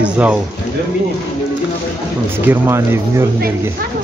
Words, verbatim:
Зал с Германии в Нюрнберге.